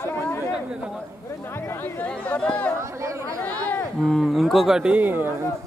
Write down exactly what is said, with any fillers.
ఇంకొకటి